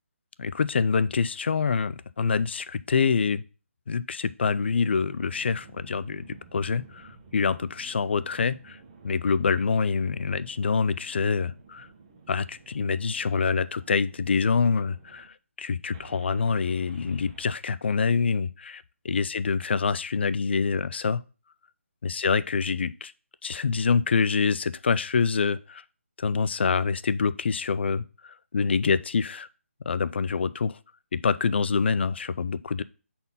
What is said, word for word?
Écoute, c'est une bonne question. On on a discuté et vu que c'est pas lui le le chef, on va dire, du du projet, il est un peu plus en retrait, mais globalement, il m il m'a dit: «Non, mais tu sais, heu, voilà, tu t» il m'a dit: «Sur la la totalité des gens, heu, tu tu prends vraiment les les pires cas qu'on a eu» et il essaie de me faire rationaliser, heu, ça. Mais c'est vrai que j'ai du t disons que j'ai cette fâcheuse, heu, tendance à rester bloqué sur, heu, le négatif, heu, d'un point de vue retour et pas que dans ce domaine, hein, sur beaucoup de